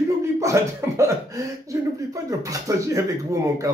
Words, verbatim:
Je n'oublie pas de, je n'oublie pas de partager avec vous mon café.